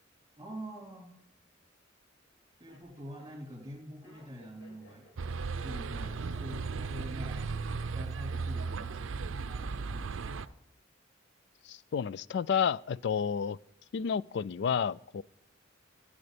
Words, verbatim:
ああ、ということは何か原木みたいなものが必要になる。そういう、そういう、まあ、ちゃんと調べてます。そうなんです。ただ、えっと、キノコには、こ